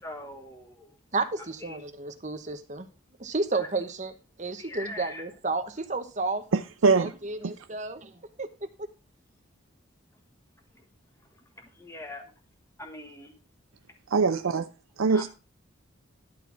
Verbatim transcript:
So I can see Shannon in the school system. She's so patient, and she just got this soft. She's so soft, spoken and stuff. Yeah, I mean, I gotta find. I gotta.